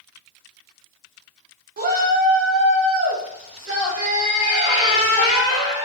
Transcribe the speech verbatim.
(no speech)